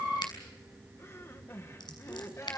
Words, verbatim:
(no speech)